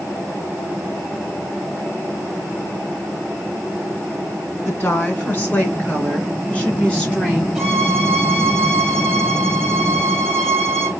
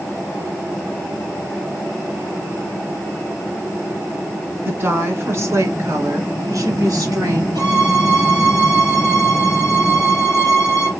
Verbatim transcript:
The dye for slate color should be strained.